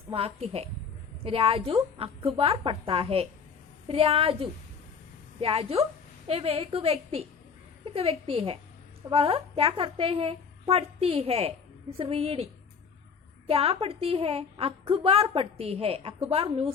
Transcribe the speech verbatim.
वाक्य है। राजू अखबार पढ़ता है। राजू राजू एक व्यक्ति एक व्यक्ति है। वह क्या करते हैं? पढ़ती है, रीडिंग। क्या पढ़ती है? अखबार पढ़ती है। अखबार न्यूज